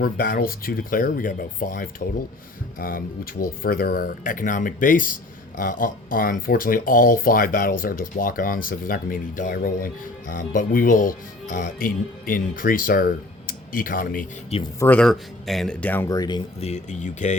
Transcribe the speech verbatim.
More battles to declare. We got about five total, um, which will further our economic base. Uh, unfortunately, all five battles are just walk-ons, so there's not going to be any die rolling. Um, but we will uh, in, increase our economy even further and downgrading the U K.